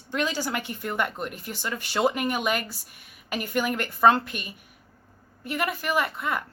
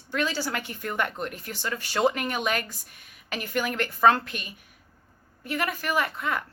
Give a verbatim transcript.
really doesn't make you feel that good. If you're sort of shortening your legs and you're feeling a bit frumpy, you're going to feel like crap.